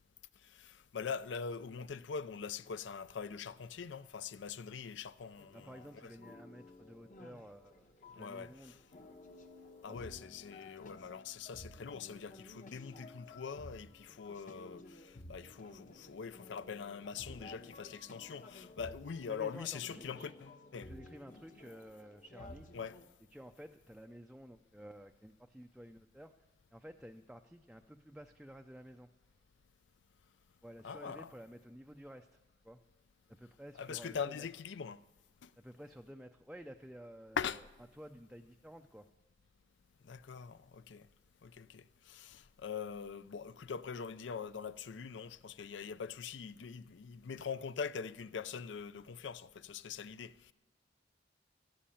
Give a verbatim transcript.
Bah là, là, augmenter le toit, bon là c'est quoi? C'est un travail de charpentier, non? Enfin c'est maçonnerie et charpent. Bah, par exemple, tu Ouais, gagnais un mètre de hauteur euh, de ouais. la Ouais. maison. Ah ouais, c'est, c'est- ouais, mais alors c'est ça, c'est très lourd. Ça veut dire qu'il faut démonter tout le toit et puis il faut, euh, bah, il faut, faut- faut- ouais, il faut faire appel à un maçon déjà qui fasse l'extension. Bah oui, Non, mais alors non, lui c'est attends, sûr qu'il en connaît. je te décrive un truc, euh, cher ami, Ouais, c'est que en fait, tu as la maison donc, euh, qui a une partie du toit à une hauteur, et en fait, tu as une partie qui est un peu plus basse que le reste de la maison. Faut la surélever pour la mettre au niveau du reste, tu vois. C'est à peu près ah, parce sur que euh, t'as un deux mètres. déséquilibre. C'est à peu près sur deux mètres. Ouais, il a fait euh, un toit d'une taille différente, quoi. D'accord, ok, ok, ok. Euh, bon, écoute, après, j'ai envie de dire, dans l'absolu, non, je pense qu'il n'y a, il y a pas de souci. Il, il- il te mettra en contact avec une personne de, de confiance, en fait, ce serait ça l'idée.